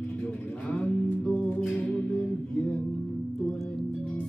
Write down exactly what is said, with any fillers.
llorando del viento en